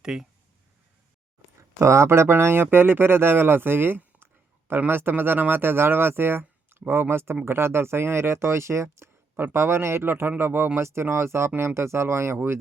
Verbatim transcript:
તો આપણે પણ અહીંયા પહેલી ફેર જ આવેલા છે, પણ મસ્ત મજાના માથે ઝાડવા છે, બહુ મસ્ત ઘટાદાર સૈયા રહેતો હોય છે, પણ પવન એટલો ઠંડો બહુ મસ્તીનો આવશે. આપણે એમ તો ચાલો અહીંયા હુઈ